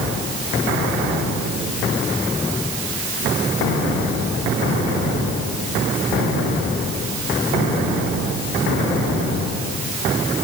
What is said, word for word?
(no speech)